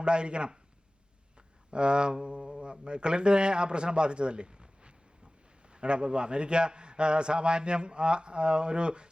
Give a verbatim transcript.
ഉണ്ടായിരിക്കണം. ക്ലിൻ്റനെ ആ പ്രശ്നം ബാധിച്ചതല്ലേ. അപ്പോൾ അമേരിക്ക സാമാന്യം ഒരു